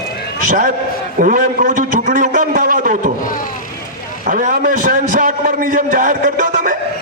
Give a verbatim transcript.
સાહેબ હું એમ કહું છું ચૂંટણીઓ કેમ થવા દો તો હવે અમે શહેનશાહ અકબરની જેમ જાહેર કરી દો તમે.